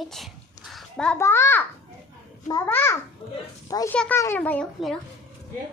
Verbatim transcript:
Baba! Baba! Pwede siya kain na ba yun? Meron?